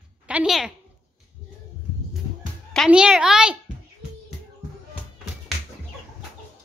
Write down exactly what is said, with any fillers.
Come here. Come here, ơi.